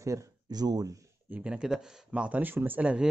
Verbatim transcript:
جول. يبقى انا كده ما اعطانيش في المساله غير